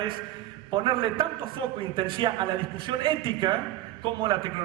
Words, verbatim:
es ponerle tanto foco e intensidad a la discusión ética como a la tecnología.